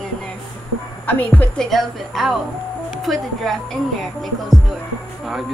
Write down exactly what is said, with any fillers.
in there. I mean, put the elephant out, put the giraffe in there, then close the door.